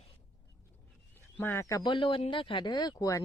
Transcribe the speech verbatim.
มากับบ่ลนเด้อค่ะเด้อขว